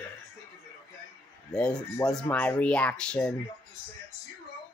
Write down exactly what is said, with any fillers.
This was my reaction.